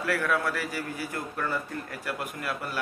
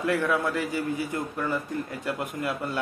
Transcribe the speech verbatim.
आपल्या घरामध्ये जे विजेचे उपकरण असतील याच्यापासून आपण